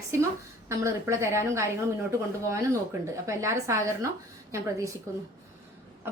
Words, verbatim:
Maximum നമ്മൾ reply തരാനും കാര്യങ്ങളും മുന്നോട്ട് കൊണ്ടുപോകാനും നോക്കുന്നുണ്ട്. അപ്പോൾ എല്ലാവരും സഹകരണം ഞാൻ പ്രതീക്ഷിക്കുന്നു.